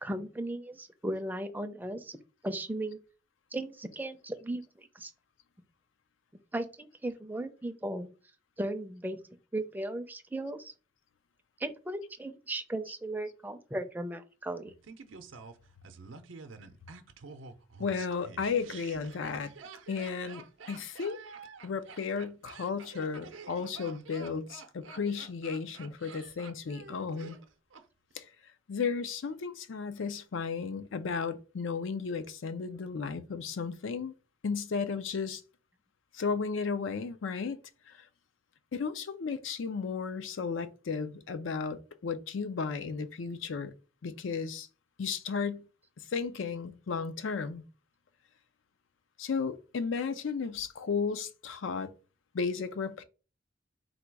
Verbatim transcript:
Companies rely on us, assuming things can't be fixed. I think if more people learn basic repair skills, it would change consumer culture dramatically. Think of yourself as luckier than an actor on Well, I stage. agree on that. And I think repair culture also builds appreciation for the things we own. There's something satisfying about knowing you extended the life of something instead of just throwing it away, right? It also makes you more selective about what you buy in the future because you start thinking long term. So imagine if schools taught basic repair